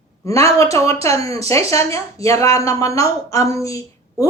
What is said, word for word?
na ohatra ohatra n'izay zany a iarahana manao amin'ny